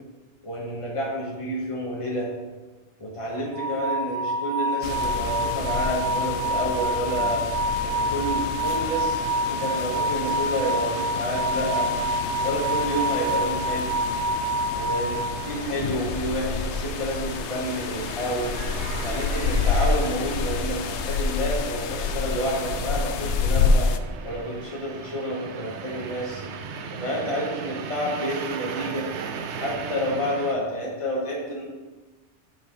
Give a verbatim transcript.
وإن النجاح مش بيجي في يوم وليلة، واتعلمت كمان إن مش كل الناس اللي متوفقة معاها تكون في الأول، ولا كل كل الناس كانت ممكن إن كله هيبقى معاك، لأ، ولا كل يوم هيبقى يوم حلو، في حلو وفي وحش، بس أنت لازم تكمل وتحاول. اتعلمت إن التعاون مهم، وإنك محتاج الناس ومتبقاش تشتغل لوحدك، مهما كنت نافع ولا كنت شاطر في شغلك أنت محتاج الناس. كمان اتعلمت إن التعب بيجيب نتيجة حتى لو بعد وقت، يعني أنت لو تعبت